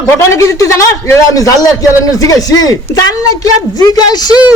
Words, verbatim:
ঘটনা কি তুই জানাস? আমি জানলে কি আর জিজ্ঞাসি জানলে কি আর জিজ্ঞাসি